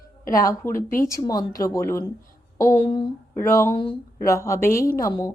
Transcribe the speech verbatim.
রাহুর বীজ মন্ত্র বলুন। ওম রং রহবে নমঃ।